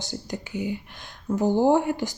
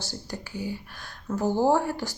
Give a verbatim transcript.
Досить таки вологе,